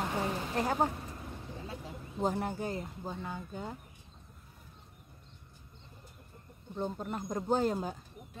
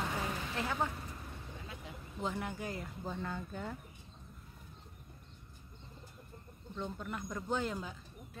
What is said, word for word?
Eh apa? Buah naga ya, buah naga. Belum pernah berbuah ya Mbak?